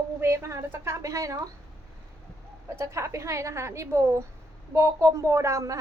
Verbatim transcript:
บูเวฟนะคะเราจะคาบไปให้เนาะเราจะคาบไปให้นะคะนี่โบโบกลมโบดำนะคะ